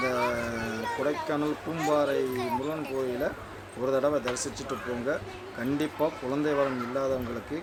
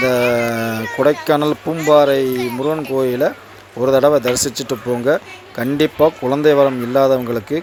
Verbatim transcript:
இந்த கொடைக்கானல் பூம்பாறை முருகன் கோயிலை ஒரு தடவை தரிசிச்சுட்டு போங்க. கண்டிப்பாக குழந்தை வரம் இல்லாதவங்களுக்கு